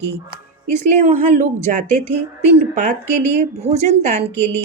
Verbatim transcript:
की, इसलिए वहाँ लोग जाते थे पिंडपात के लिए, भोजन दान के लिए।